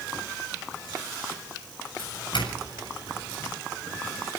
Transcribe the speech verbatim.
(no speech)